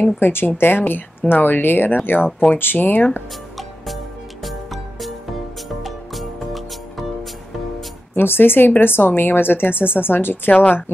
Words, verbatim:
no cantinho interno, na olheira, e ó, pontinha. Não sei se é impressão minha, mas eu tenho a sensação de que ela